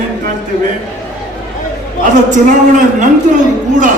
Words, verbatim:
ಕಾಣ್ತೇವೆ. ಅದರ ಚುನಾವಣೆ ನಂತರ ಕೂಡ